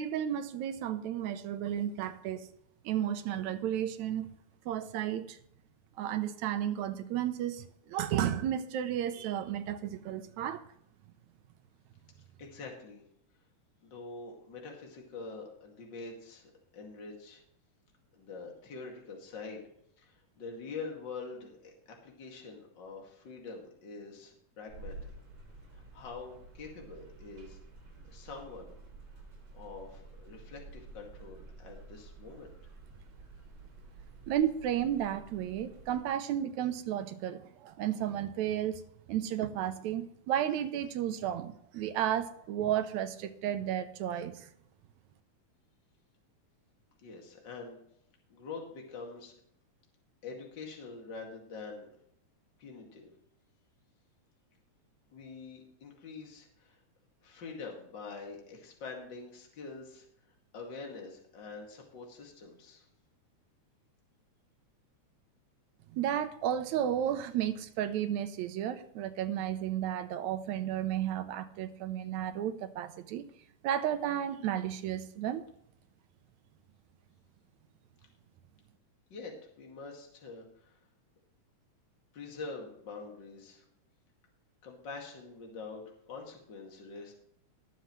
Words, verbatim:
Will must be something measurable in practice. Emotional regulation, foresight, uh, understanding consequences, not a mysterious uh, metaphysical spark. Exactly. Though metaphysical debates enrich the theoretical side, the real world application of freedom is pragmatic. How capable is someone of reflective control at this moment? When framed that way, compassion becomes logical. When someone fails, instead of asking, why did they choose wrong? We ask what restricted their choice. Yes, and growth becomes educational rather than punitive. We increase freedom by expanding skills, awareness, and support systems. That also makes forgiveness easier, recognizing that the offender may have acted from a narrow capacity rather than malicious whim. Yet, we must uh, preserve boundaries. Compassion without consequence risks